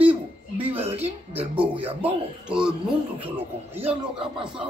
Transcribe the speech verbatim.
vivo, vive de quién? Del bobo, y al bobo todo el mundo se lo come. Y es lo que ha pasado.